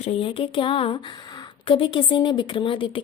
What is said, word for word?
रही है कि क्या कभी किसी ने विक्रमादित्य